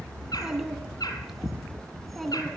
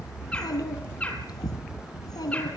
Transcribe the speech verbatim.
Aduh. Aduh.